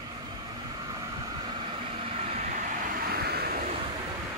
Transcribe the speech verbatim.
(no speech)